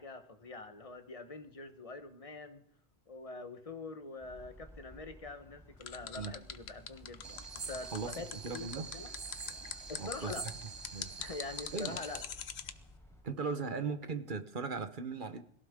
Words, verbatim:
حاجه فظيعه، اللي هو دي افنجرز وايرون مان وثور وكابتن امريكا والناس دي كلها. لا بحب بحبهم جدا. خلصت كده منه الصراحه لا يعني الصراحه لا. انت لو زهقان ممكن تتفرج على فيلم اللي على